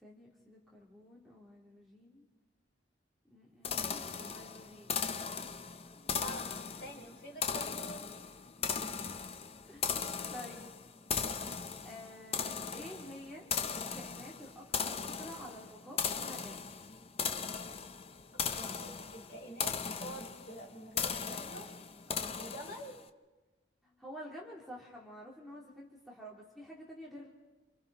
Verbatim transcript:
ثاني أكسيد الكربون أو هيدروجين. هيدروجين ثاني أكسيد الكربون. طيب آه. إيه هي الكائنات الأكثر قدرة على البقاء في الغابات؟ الكائنات الأكثر من غير الجمل. هو الجمل صح، معروف إن هو سفينة الصحراء، بس في حاجة تانية غير